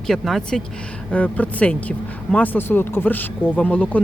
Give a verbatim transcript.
п'ятнадцять відсотків. Масло солодковершкове, молоко